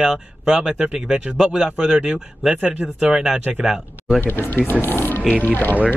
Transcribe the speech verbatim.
for all my thrifting adventures. But without further ado, let's head into the store right now and check it out. Look at this piece, is eighty dollars.